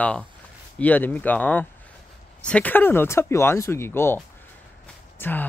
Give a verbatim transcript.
아, 이해가 됩니까? 어? 색깔은 어차피 완숙이고, 자.